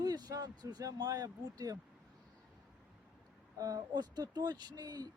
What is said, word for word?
І шанс вже має бути остаточний